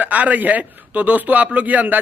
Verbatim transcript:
आ रही है। तो दोस्तों आप लोग ये अंदाजा